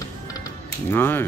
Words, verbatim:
No.